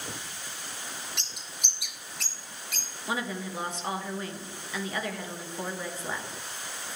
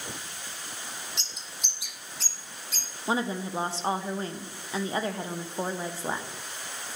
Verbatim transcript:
One of them had lost all her wings, and the other had only four legs left.